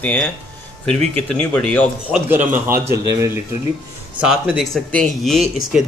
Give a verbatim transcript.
हैं, फिर भी कितनी बड़ी है और बहुत गर्म है, हाथ जल रहे हैं मेरे लिटरली। साथ में देख सकते हैं ये इसके